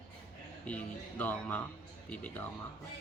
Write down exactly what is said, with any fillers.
bị đòn máu, bị bị đòn máu.